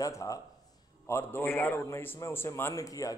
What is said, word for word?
था और दो हज़ार उन्नीस में उसे मान्य किया